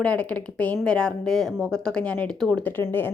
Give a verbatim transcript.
ഇവിടെ ഇടയ്ക്കിടയ്ക്ക് പെയിൻ വരാറുണ്ട്, മുഖത്തൊക്കെ ഞാൻ എടുത്തു കൊടുത്തിട്ടുണ്ട്.